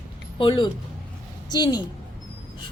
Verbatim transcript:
হলুদ, চিনি,